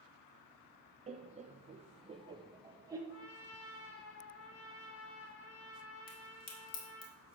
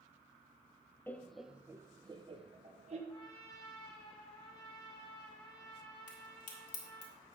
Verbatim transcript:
(no speech)